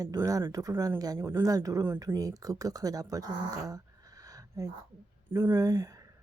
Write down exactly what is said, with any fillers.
누나를 누르라는 게 아니고 누나를 누르면 눈이 급격하게 나빠지니까 눈을